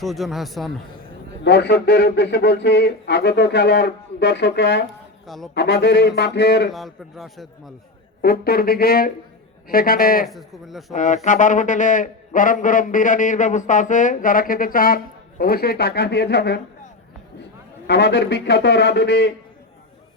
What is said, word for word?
সুজন হাসান দর্শকদের উদ্দেশ্যে বলছি, আগত খেলার দর্শকরা আমাদের এই মাঠের উত্তর দিকে সেখানে খাবার হোটেলে গরম গরম বিরিয়ানির ব্যবস্থা আছে, যারা খেতে চান অবশ্যই টাকা দিয়ে যাবেন। আমাদের বিখ্যাত রাঁধুনি